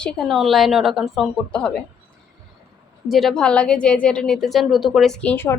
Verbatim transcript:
সেখানে অনলাইনে order confirm করতে হবে। যেটা ভালো লাগে যে যেটা নিতে চান দ্রুত করে স্ক্রিনশট